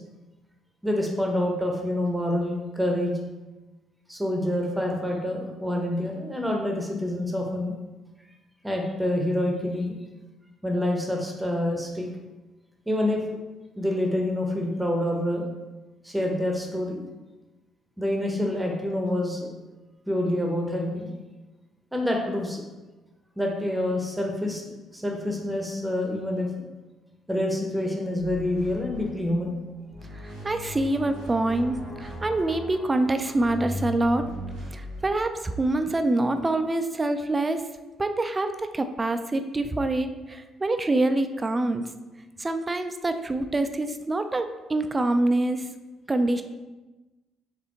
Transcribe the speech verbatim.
They respond out of you know moral courage. Soldier, firefighter, volunteer, and ordinary citizens often act uh, heroically when lives are st- uh, stake, even if they later you know feel proud or uh, share their story. The initial act you know was purely about helping, and that proves that uh, selfish selfishness, uh, even if rare situation, is very real and deeply human. I see your point, and maybe context matters a lot. Perhaps humans are not always selfless, but they have the capacity for it when it really counts. Sometimes the true test is not in calmness, condition